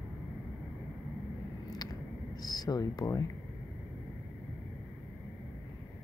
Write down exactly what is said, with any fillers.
Silly boy.